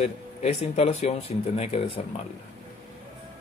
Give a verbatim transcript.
esta instalación sin tener que desarmarla.